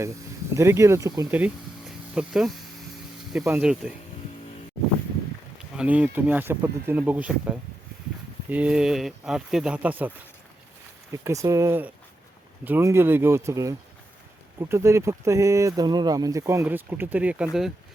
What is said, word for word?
जरी गेलं चुकून तरी फक्त ते पान जळतं आहे. आणि तुम्ही अशा पद्धतीनं बघू शकता हे आठ ते दहा तासात हे कसं जळून गेलं आहे गवत सगळं. कुठंतरी फक्त हे धनुरा म्हणजे काँग्रेस कुठंतरी एखादं